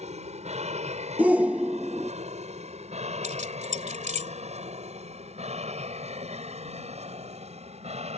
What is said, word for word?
(no speech)